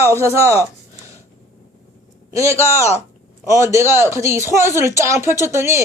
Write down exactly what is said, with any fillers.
없어서 얘네가 어 내가 갑자기 소환수를 쫙 펼쳤더니